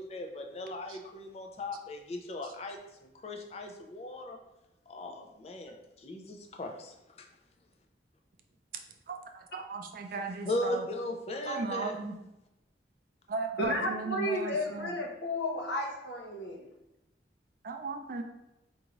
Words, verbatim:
Put that vanilla ice cream on top and get your ice, some crushed ice and water. Oh man, Jesus Christ. Hug your family. My cream is really full with ice cream in it. I want that.